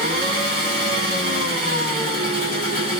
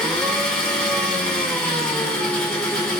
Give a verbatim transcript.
(no speech)